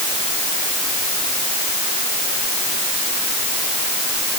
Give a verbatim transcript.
(no speech)